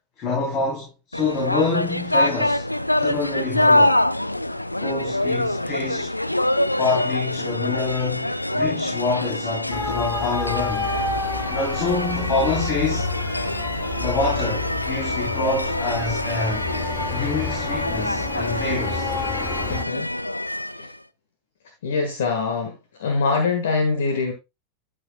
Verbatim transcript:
flower farms. So the world famous Tirunelveli Halwa owes its taste partly to the mineral rich waters of the Tamil. Also, the farmer says the water gives the crops as a unique sweetness and flavors. Mhm. Yes, uh, a modern time the